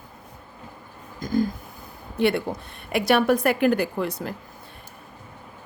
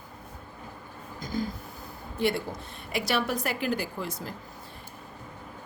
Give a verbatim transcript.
ये देखो example second देखो इसमें,